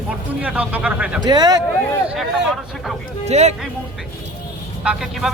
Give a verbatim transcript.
ওর দুনিয়াটা অন্ধকার হয়ে যাবে। একটা মানসিক রোগী এই মুহূর্তে তাকে কিভাবে